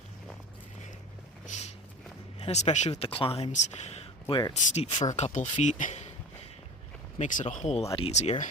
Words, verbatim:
And especially with the climbs, where it's steep for a couple feet, makes it a whole lot easier.